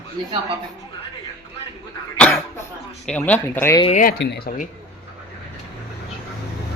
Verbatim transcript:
Kayak om lah pinter ya dina sawi.